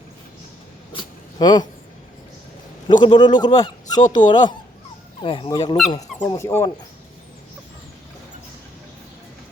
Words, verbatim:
ฮะลุกขึ้นมาดูลุกขึ้นมาโซ่ตัวแล้วเอ้ยโมอยากลุกเลยพวกมันขี้อ้อน